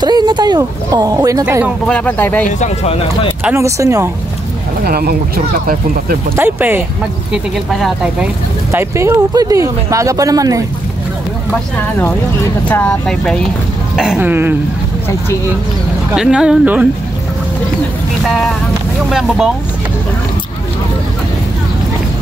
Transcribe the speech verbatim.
Try na tayo. Oh, uwi na tayo. Pumalapan Taipei. Anong gusto nyo? Ano nga namang mag-shortcut tayo punta tayo. Taipei. Magtitigil pa sa Taipei? Taipei, oo, pwede. Maaga pa naman eh. Yung bus na ano, yung dito sa Taipei. Hmm. Sightseeing. Yan nga yun doon. Kita yung bayang bubong.